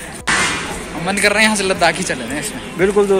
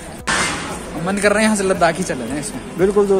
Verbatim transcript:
मन कर रहे हैं यहाँ से लद्दाख ही चले जाएं इसमें। बिल्कुल।